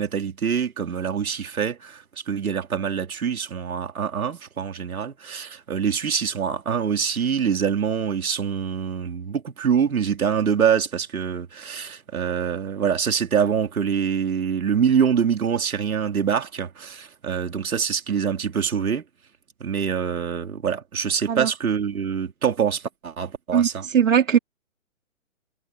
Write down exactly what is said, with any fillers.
natalité, comme la Russie fait, parce qu'ils galèrent pas mal là-dessus, ils sont à un un, je crois, en général. Euh, les Suisses, ils sont à un aussi. Les Allemands, ils sont beaucoup plus hauts, mais ils étaient à un de base parce que, euh, voilà, ça c'était avant que les, le million de migrants syriens débarquent. Euh, donc ça, c'est ce qui les a un petit peu sauvés. Mais euh, voilà, je sais pas ce Alors, que t'en penses par rapport à oui, ça. c'est vrai que